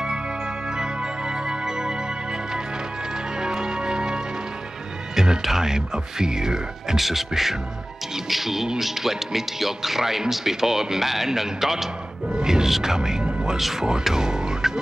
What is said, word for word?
In a time of fear and suspicion, you choose to admit your crimes before man and God? His coming was foretold.